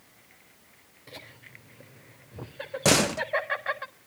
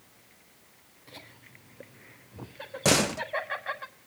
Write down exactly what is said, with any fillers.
(no speech)